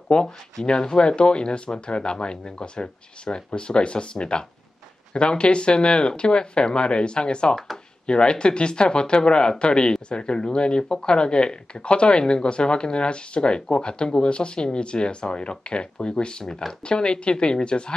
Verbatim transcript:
이 년 후에도 이낸스먼트가 남아있는 것을 볼 수가 있었습니다. 그 다음 케이스는 티오에프엠알에이 상에서 이 라이트 디스탈 버테브랄 아터리에서 이렇게 루멘이 포컬하게 이렇게 커져 있는 것을 확인을 하실 수가 있고, 같은 부분 소스 이미지에서 이렇게 보이고 있습니다. 티오네이티드 이미지에서